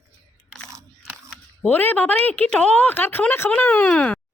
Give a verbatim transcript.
ওরে বাবারে কি টক, আর খাবো না খাবো না।